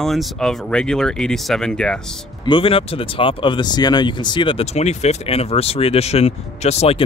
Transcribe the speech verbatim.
gallons of regular eighty-seven gas. Moving up to the top of the Sienna, you can see that the twenty-fifth anniversary edition, just like in